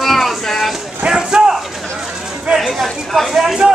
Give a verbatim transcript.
Hands up! Hands up!